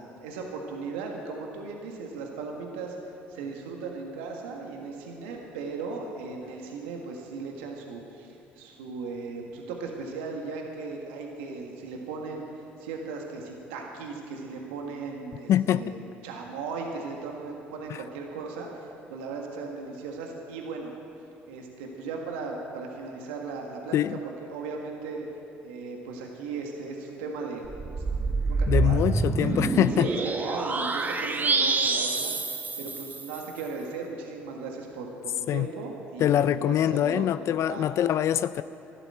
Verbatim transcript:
esa oportunidad. Como tú bien dices, las palomitas se disfrutan en casa y en el cine, pero en el cine pues sí le echan su, su, eh, su toque especial, ya que hay que, si le ponen ciertas, que si taquis, que si le ponen este, chamoy, que si le ponen cualquier cosa, pues la verdad es que saben deliciosas. Y bueno, este, pues ya para, para finalizar la, la plática, sí, porque obviamente eh, pues aquí este, es un tema de, pues, nunca de mucho va, tiempo. Sí, pero pues nada más te quiero agradecer, muchísimas gracias por, por tu sí, tiempo. Te la recomiendo, ¿eh? No te, va, no te la vayas a perder.